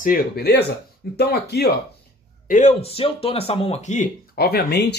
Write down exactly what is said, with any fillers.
parceiro, beleza? Então aqui, ó, eu, se eu tô nessa mão aqui, obviamente